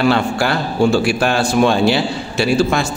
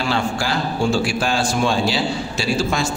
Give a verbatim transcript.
nafkah untuk kita semuanya, dan itu pasti